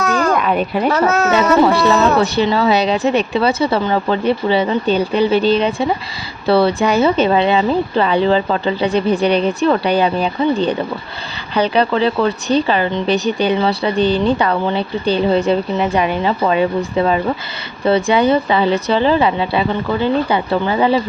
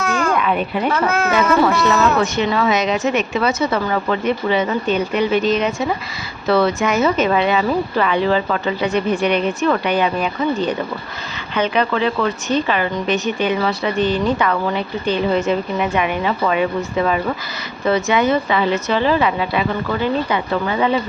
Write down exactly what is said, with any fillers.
দিয়ে আর এখানে সব দেখো মশলা আমার কষিয়ে নেওয়া হয়ে গেছে, দেখতে পাচ্ছ তোমরা ওপর দিয়ে পুরো একদম তেল তেল বেরিয়ে গেছে না। তো যাই হোক, এবারে আমি একটু আলু আর পটলটা যে ভেজে রেখেছি ওটাই আমি এখন দিয়ে দেবো। হালকা করে করছি কারণ বেশি তেল মশলা দিইনি, তাও মনে একটু তেল হয়ে যাবে কিনা জানি না, পরে বুঝতে পারবো। তো যাই হোক, তাহলে চলো রান্নাটা এখন করে নিই, তা তোমরা তাহলে